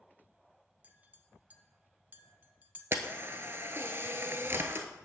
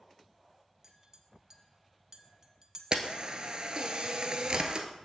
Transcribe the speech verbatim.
(no speech)